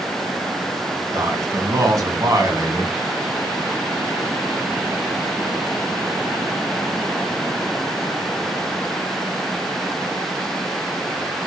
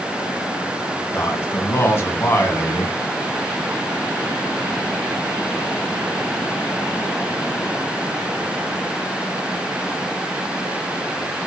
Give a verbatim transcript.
The laws are violated.